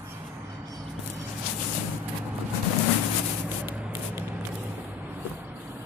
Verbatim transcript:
(no speech)